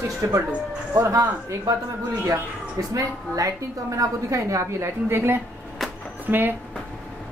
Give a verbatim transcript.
Six triple two. और हाँ एक बात तो मैं भूल ही गया, इसमें लाइटिंग तो मैंने आपको दिखाई नहीं, आप ये लाइटिंग देख लें। इसमें